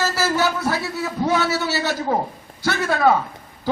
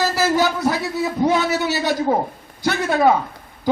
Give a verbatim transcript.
내 앞으로 사기 부안해동 해가지고 저기다가